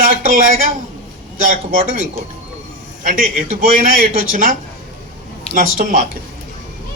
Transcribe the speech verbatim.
Doctor లాగా జరగకపోవడం ఇంకోటి. అంటే ఎటు పోయినా ఎటు వచ్చినా నష్టం మాకే.